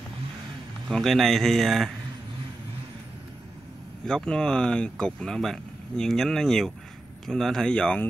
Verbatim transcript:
Còn cây này thì gốc nó cục nữa bạn, nhưng nhánh nó nhiều, chúng ta có thể dọn